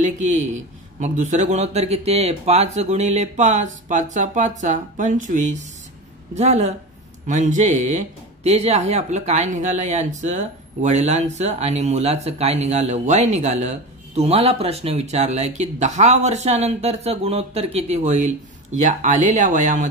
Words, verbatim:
की मग दुसरं गुणोत्तर किती आहे? पाच गुणिले पाच, पाचचा पाचचा पंचवीस झालं. म्हणजे ते जे आहे आपलं काय निघालं, यांचं वडिलांचं आणि मुलाचं काय निघालं? वय निघालं. तुम्हाला प्रश्न विचारलाय की दहा वर्षानंतरचं गुणोत्तर किती होईल? या आलेल्या वयामध्ये